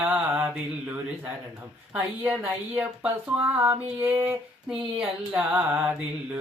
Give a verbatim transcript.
അല്ലാതില്ലൊരു ശരണം അയ്യനയ്യപ്പ സ്വാമിയേ നീ അല്ലാതില്ലൊരു